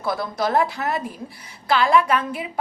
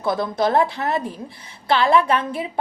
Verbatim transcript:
কদমতলা থানাধীন কালা গাঙ্গের